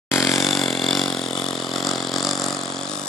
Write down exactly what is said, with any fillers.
(no speech)